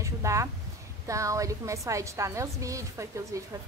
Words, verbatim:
ajudar. Então ele começou a editar meus vídeos, foi que os vídeos foram